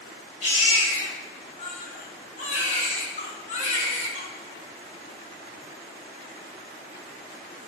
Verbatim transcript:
(no speech)